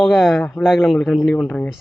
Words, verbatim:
போக விளாக்ல உங்களுக்கு கண்டினியூ பண்ணுறேங்க.